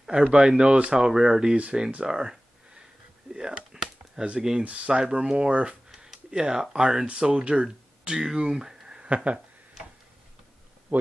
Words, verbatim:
Everybody knows how rare these things are. Yeah. As against Cybermorph. Yeah. Iron Soldier. Doom.